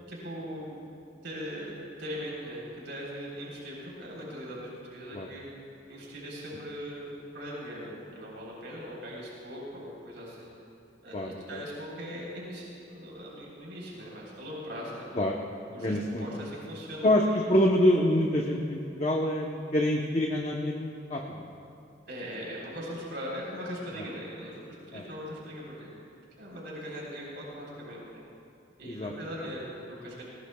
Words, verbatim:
Tipo, ter, terem em mente que devem investir, porque a mentalidade dos portugueses é Claro. que investir é sempre perder dinheiro e não vale a pena, ou ganha-se pouco, ou coisa assim. Eh, Claro, Isto ganha-se pouco é, é nisso, no, ali no início, né? Mas a longo prazo, né? claro. Os É juros isso compostos é mesmo. assim que Eu funciona. acho que o problema de muita gente em Portugal é querer investir e ganhar dinheiro muito rápido. É, é, é, não gostam de esperar, é uma É, raspadinha, né? Os os portugueses é, não gostam de raspadinha porquê? Porque é uma maneira de ganhar dinheiro automaticamente, né? E não quer dar exatamente. dinheiro, é o que a gente